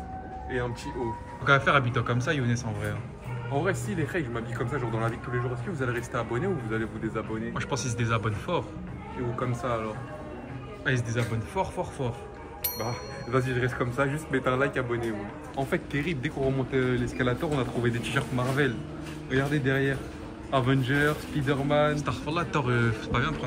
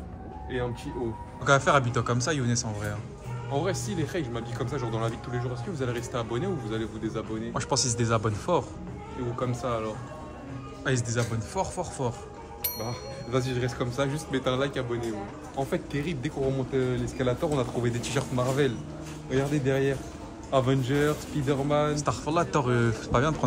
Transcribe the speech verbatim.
et un petit haut. On va faire habille-toi comme ça, Younes, en vrai. Hein. En vrai, si les règles, je m'habille comme ça, genre dans la vie de tous les jours, est-ce que vous allez rester abonné ou vous allez vous désabonner? Moi, je pense qu'ils se désabonnent fort. Et ou comme ça alors? Ah, ils se désabonnent fort, fort, fort. Bah, vas-y, je reste comme ça, juste mettre un like, abonnez-vous. En fait, terrible, dès qu'on remonte l'escalator, on a trouvé des t-shirts Marvel. Regardez derrière. Avengers, Spider-Man. Starfallah, Thor, euh, c'est pas bien de prendre